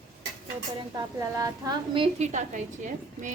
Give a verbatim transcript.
तोपर्यंत आपल्याला आता मेथी टाकायची आहे. मे